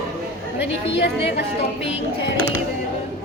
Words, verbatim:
Tadi Tias deh kasih topping cherry.